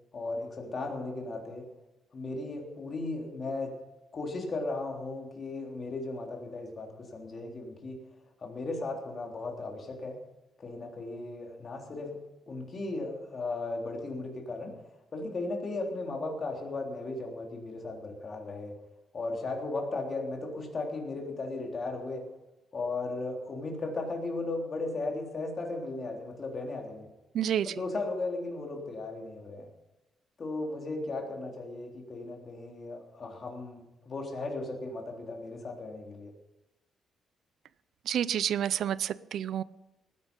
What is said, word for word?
और एक संतान होने के नाते मेरी पूरी मैं कोशिश कर रहा हूँ कि मेरे जो माता-पिता इस बात को समझें कि उनकी अ, मेरे साथ होना बहुत आवश्यक है। कहीं न कहीं ना सिर्फ़ उनकी अ, बढ़ती उम्र के कारण, बल्कि कहीं न कहीं अपने माँ-बाप का आशीर्वाद मैं भी चाहूँगा कि मेरे साथ बरकरार रहे। और शायद वो वक़्त आ गया, मैं तो खुश था कि मेरे पिताजी रिटायर हुए और उम्मीद करता था कि वो लोग बड़े सहज सहजता से मिलने आ जाएँ, मतलब रहने आ जाएँगे। जी, अब जी। दो साल हो गए लेकिन वो लोग तैयार ही नहीं हो रहे हैं। तो मुझे क्या करना चाहिए कि कहीं न कहीं अ, हम वो सहज हो सकें माता-पिता मेरे साथ रहने के लिए? जी, जी, जी, मैं समझ सकती हूँ।